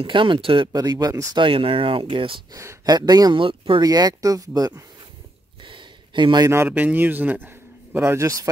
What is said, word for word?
coming to it, but he wasn't staying there, I don't guess. That den looked pretty active, but he may not have been using it. But I just